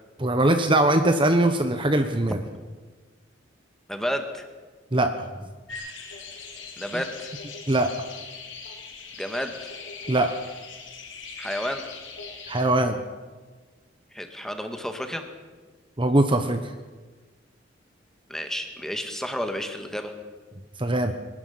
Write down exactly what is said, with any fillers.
ما مالكش دعوه، انت اسالني اوصل للحاجه اللي في دماغي. ده بلد؟ لا. نبات؟ لا. جماد؟ لا. حيوان؟ حيوان. حلو، الحيوان ده موجود في افريقيا؟ موجود في افريقيا. ماشي، بيعيش في الصحراء ولا بيعيش في الغابة؟ في غابه.